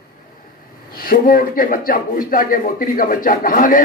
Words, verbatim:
सुबह उठ के बच्चा पूछता कि मोती का बच्चा कहाँ गया।